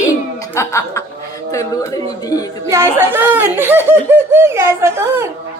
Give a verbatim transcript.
เธอรู้อะไรดีๆยายสะอื้นยายสะอื้น